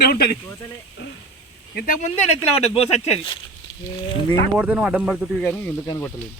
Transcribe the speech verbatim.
ఉంటుంది. ఇంతకు ముందే నెత్తిలో పడ్డది బోస్ వచ్చేది. నేను కొడితే నువ్వు అడ్డం పడుతుంది కానీ ఎందుకని కొట్టలేదు.